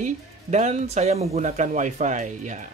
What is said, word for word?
dan saya menggunakan WiFi ya.